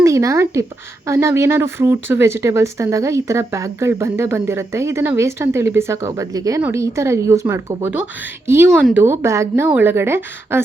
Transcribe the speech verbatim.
ದಿನ ಟಿಪ್, ನಾವೇನಾದ್ರು fruits vegetables ತಂದಾಗ ಈ ಥರ ಬ್ಯಾಗ್ಗಳು ಬಂದೇ ಬಂದಿರುತ್ತೆ. ಇದನ್ನು ವೇಸ್ಟ್ ಅಂತೇಳಿ ಬಿಸಾಕೋ ಬದಲಿಗೆ ನೋಡಿ ಈ ಥರ ಯೂಸ್ ಮಾಡ್ಕೋಬೋದು. ಈ ಒಂದು ಬ್ಯಾಗ್ನ ಒಳಗಡೆ